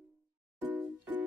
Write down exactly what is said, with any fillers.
(no speech)